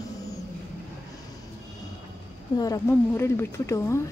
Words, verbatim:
ಅವರಮ್ಮ ಮೂರಲ್ಲಿ ಬಿಟ್ಬಿಟ್ಟು